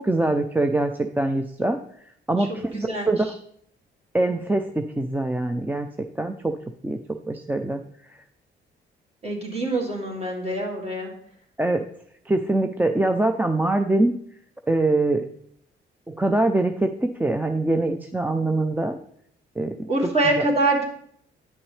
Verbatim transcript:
güzel bir köy gerçekten Yusra. Ama Çok pizzası da güzelmiş. enfes bir pizza yani. Gerçekten çok çok iyi, çok başarılı. E, gideyim o zaman ben de ya oraya. Evet, kesinlikle. Ya zaten Mardin e, o kadar bereketli ki hani yeme içme anlamında e, çok Urfa'ya güzel. kadar